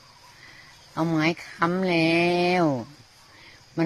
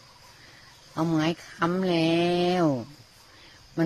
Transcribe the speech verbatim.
เอาไม้ค้ำแล้วมัน